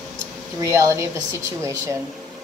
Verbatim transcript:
the reality of the situation